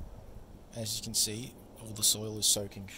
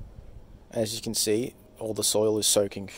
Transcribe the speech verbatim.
As you can see, all the soil is soaking